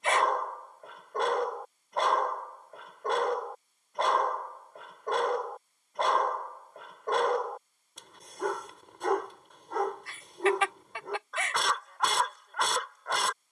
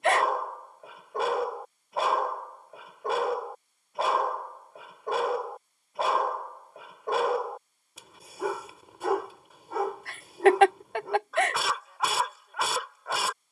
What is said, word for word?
(no speech)